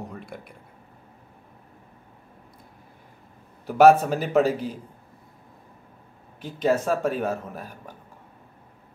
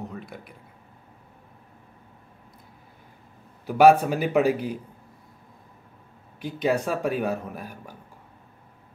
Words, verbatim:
Hold करके रखा। तो बात समझनी पड़ेगी कि कैसा परिवार होना है हर मानव को।